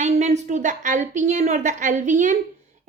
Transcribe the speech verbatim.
assignments to the Alpian or the Albion,